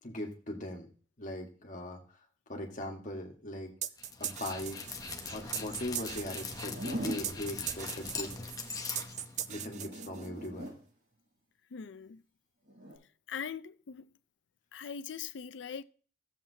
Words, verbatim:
gift to them, like uh, for example, like a bike or whatever they are expecting, they, they expect a good little gift from everyone. Hmm. And I just feel like